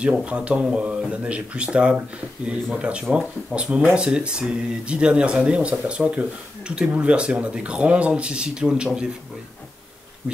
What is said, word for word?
Au printemps, euh, la neige est plus stable et moins perturbante. En ce moment, ces, ces dix dernières années, on s'aperçoit que tout est bouleversé. On a des grands anticyclones janvier-février.